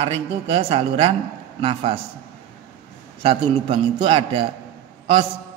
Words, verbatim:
taring itu ke saluran nafas. Satu lubang itu ada os